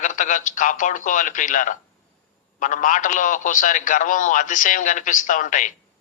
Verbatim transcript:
జాగ్రత్తగా కాపాడుకోవాలి ప్రియులారా. మన మాటలో ఒక్కోసారి గర్వము, అతిశయం కనిపిస్తూ ఉంటాయి.